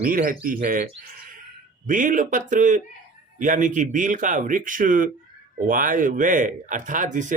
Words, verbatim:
नहीं रहती है। बेल पत्र यानी कि बेल का वृक्ष वाय अर्थात जिसे